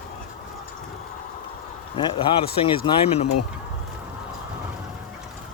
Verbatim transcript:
Yeah, the hardest thing is naming them all.